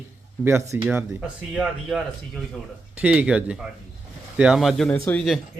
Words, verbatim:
ਬਿਆਸੀ ਹਜ਼ਾਰ ਦੀ। ਅੱਸੀ ਹਜ਼ਾਰ ਦੀ, ਹਜ਼ਾਰ ਅੱਸੀ ਜੋ ਛੋੜ। ਠੀਕ ਹੈ ਜੀ। ਹਾਂਜੀ। ਤੇ ਆ ਮੱਝ ਨੇ ਸੋਈ ਜੇ